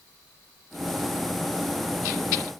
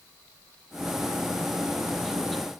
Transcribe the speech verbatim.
(no speech)